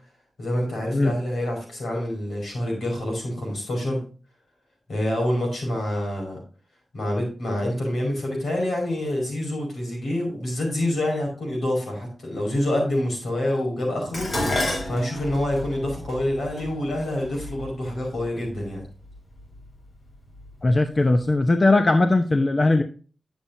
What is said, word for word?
زي ما انت عارف امم. الاهلي هيلعب في كاس العالم الشهر الجاي خلاص يوم خمستاشر. آه، اول ماتش مع مع بيت مع انتر ميامي، فبيتهيألي يعني زيزو وتريزيجيه وبالذات زيزو يعني هتكون اضافه. حتى لو زيزو قدم مستواه وجاب اخره فهشوف ان هو هيكون اضافه قويه للاهلي، والاهلي هيضيف له برضه حاجه قويه جدا يعني. انا شايف كده، بس بس انت ايه رايك عامه في ال- الاهلي